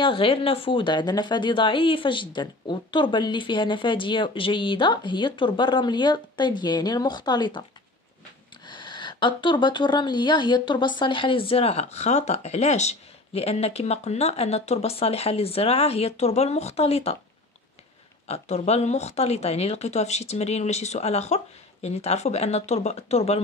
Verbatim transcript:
غير نافوذة، هذا نفاذي ضعيفة جدا. والتربة اللي فيها نفاذية جيدة هي التربة الرملية الطينية يعني المختلطة. التربة الرملية هي التربة الصالحة للزراعة. خطأ. علاش؟ لأن كما قلنا أن التربة الصالحة للزراعة هي التربة المختلطة. التربة المختلطة يعني لقيتوها في شي تمرين ولا شي سؤال آخر يعني تعرفوا بأن التربة التربة